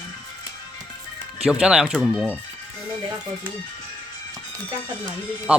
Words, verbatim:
귀엽잖아 양철 군모. 너 내가 거지. 뒷장까지 많이 들고. 아